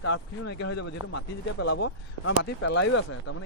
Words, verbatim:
টাৰ্ফখিনি নাইকিয়া হৈ যাব, যিহেতু মাটি যেতিয়া পেলাব আৰু মাটি পেলায়ো আছে, তাৰমানে